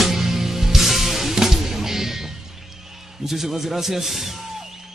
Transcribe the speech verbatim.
Muchísimas gracias.